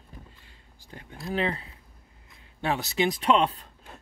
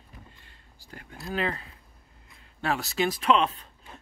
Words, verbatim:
Stab it in there. Now the skin's tough,